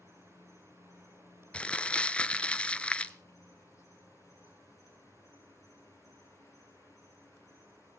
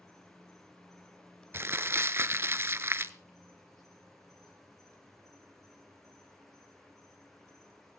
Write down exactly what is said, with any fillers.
(no speech)